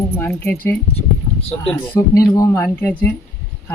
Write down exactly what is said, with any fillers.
मानक्याचे Swapnil Bhau मानक्याचे